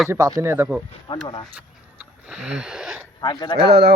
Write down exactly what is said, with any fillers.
বেশি পাতি নেই দেখো দেখো